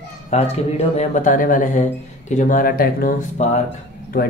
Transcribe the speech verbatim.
आज के वीडियो में हम बताने वाले हैं कि जो हमारा टेक्नो स्पार्क